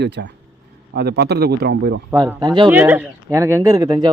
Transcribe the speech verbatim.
வச்சா அது பத்திரத்தை குத்துறான் போயிடும் பாரு. தஞ்சாவூர்ல எனக்கு எங்க இருக்கு தஞ்சாவூர்